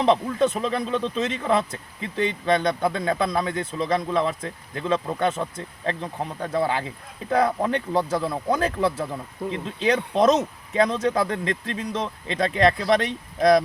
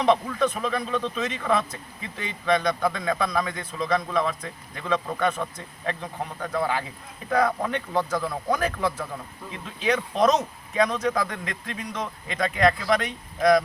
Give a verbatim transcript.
সম্ভব। উল্টো স্লোগানগুলো তো তৈরি করা হচ্ছে, কিন্তু এই তাদের নেতার নামে যে স্লোগানগুলো আসছে, যেগুলো প্রকাশ হচ্ছে একদম ক্ষমতায় যাওয়ার আগে, এটা অনেক লজ্জাজনক, অনেক লজ্জাজনক। কিন্তু এর পরেও কেন যে তাদের নেতৃবৃন্দ এটাকে একেবারেই